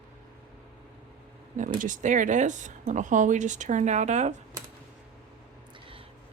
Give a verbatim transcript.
that we just, there it is, little hole we just turned out of.